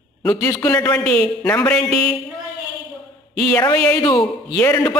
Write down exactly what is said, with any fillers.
నువ్వు తీసుకున్నటువంటి నెంబర్ ఏంటి? ఈ ఇరవై ఐదు ఏ రెండు